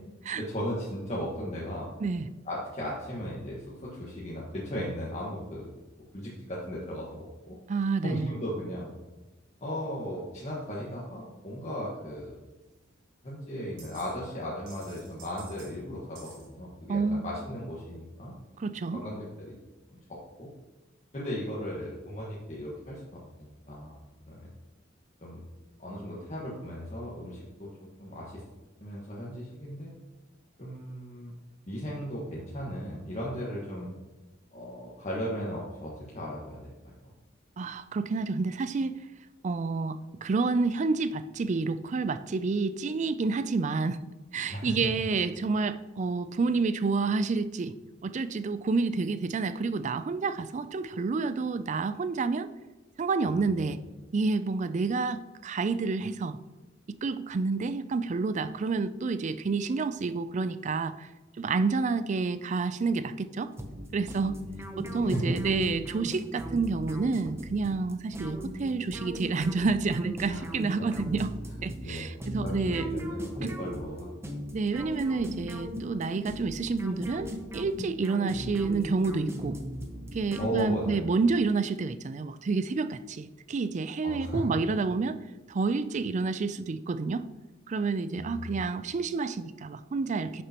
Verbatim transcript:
근데 저는 진짜 먹던 데가 네. 아 특히 아침은 이제 숙소 조식이나 근처에 있는 아무 그 뭐 분식집 같은 데 들어가서 먹고 아 네. 점심도 그냥 어 지나다니다가 뭔가 그 현지에 있는 아저씨 아줌마들 좀 많은 데를 일부러 가거든요. 그게 약간 어. 맛있는 곳이니까 그렇죠. 관광객들이 좀 적고. 근데 이거를 부모님께 이렇게 할 수는 없으니까 그러면 좀 어느 정도 타협을 보면서 음식도 쪼끔 맛있으면서 현지식인데 좀 위생도 괜찮은 이런 데를 좀 어 가려면 혹시 어떻게 알아봐야 될까요? 아 그렇긴 하죠. 근데 사실 어 그런 현지 맛집이 로컬 맛집이 찐이긴 하지만 이게 정말 어 부모님이 좋아하실지 어쩔지도 고민이 되게 되잖아요. 그리고 나 혼자 가서 좀 별로여도 나 혼자면 상관이 없는데 이게 뭔가 내가 가이드를 해서 이끌고 갔는데 약간 별로다 그러면 또 이제 괜히 신경 쓰이고 그러니까 좀 안전하게 가시는 게 낫겠죠? 그래서 보통 이제 네 조식 같은 경우는 그냥 사실 호텔 조식이 제일 안전하지 않을까 싶기는 하거든요. 네. 네. 그래서 정말 네. 호텔은 정말 위험하거든요. 네. 왜냐면은 이제 또 나이가 좀 있으신 분들은 일찍 일어나시는 경우도 있고 이렇게 어 약간 네 맞아요. 먼저 일어나실 때가 있잖아요. 막 되게 새벽같이. 특히 이제 해외고 막 아. 이러다 보면 더 일찍 일어나실 수도 있거든요. 그러면은 이제 아 그냥 심심하시니까 막 혼자 이렇게